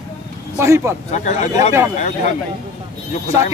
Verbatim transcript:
वहीं पर अयोध्या में जो